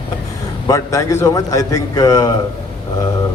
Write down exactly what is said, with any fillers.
But thank you so much. I think uh, uh,